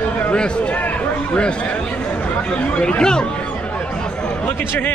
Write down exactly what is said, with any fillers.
Wrist. Wrist. Ready, go! Look at your hand.